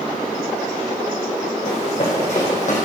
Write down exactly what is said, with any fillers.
(no speech)